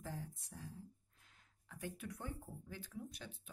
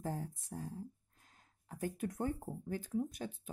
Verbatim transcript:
bé cé. A teď tu dvojku vytknu před to